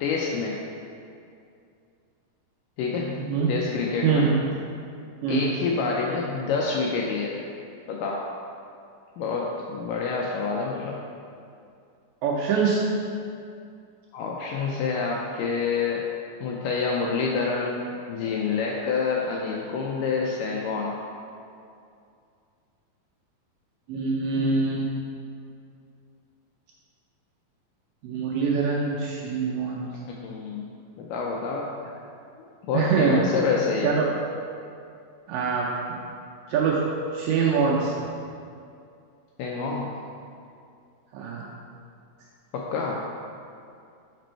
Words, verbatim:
Test में, ठीक है, हम्म टेस्ट क्रिकेट में हम्म हम्म एक ही पारी में दस विकेट लिए थे। बताओ। बहुत बढ़िया सवाल है मतलब। ऑप्शंस। ऑप्शन है आपके: मुत्तैया मुरलीधरन, जिम लेकर, अनिल कुंबले, सैन वॉन। हम्म, मुरलीधरन श्रीमान। हम्म, बताओ बताओ। बहुत फेमस है वैसे ये। चलो, आ, चलो, शेन वॉन से। Shane Warne. हाँ। पक्का?